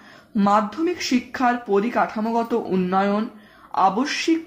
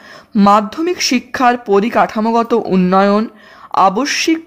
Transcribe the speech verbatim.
মাধ্যমিক শিক্ষার পরিকাঠামোগত উন্নয়ন, আবশ্যিক